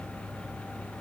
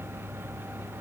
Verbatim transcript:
(no speech)